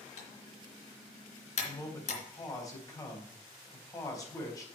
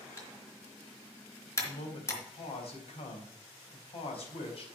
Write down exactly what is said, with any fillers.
a moment of pause had come, a pause which,